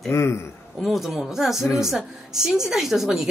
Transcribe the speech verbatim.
て思うと思うの。ただそれをさ、うん、信じない人はそこに行け